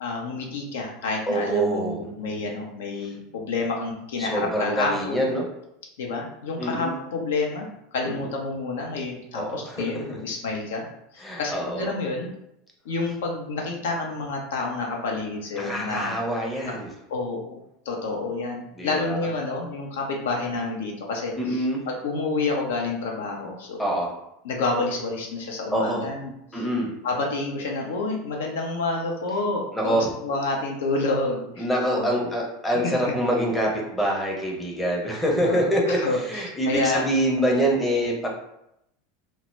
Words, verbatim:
ah, ngumiti ka kahit na alam Oo. mong may ano, may problema kang kinaharap na Sobrang galing niyan, kahapon, 'no? 'di ba? Yung Mm. kahapong problema Mm. kalimutan mo muna ngayon Oo. tapos ngayon mag-smile ka. Kasi 'pag alam Oo. mo yun, yung 'pag nakita ka ng mga taong nakapaligid sa'yo na Nakakahawa 'yan. oo, totoo 'yan. 'Di Lalo ba? yung ano, yung kapitbahay namin dito kasi Mm. 'pag umuuwi ako galing trabaho, so Oo. nagwawalis-walis na siya sa Oo. umaga. Mm. Babatiin ko siya ng, "Uy, magandang umaga po, Naku. kamusta po ang ating tulog?" Naku, ang Oh. a ang sarap mong maging kapitbahay, kaibigan. Oo, Ibig kaya sabihin ba niyan, eh, 'pag